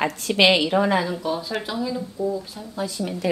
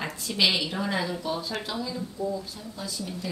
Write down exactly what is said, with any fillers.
아침에 일어나는 거 설정해 놓고 사용하시면 될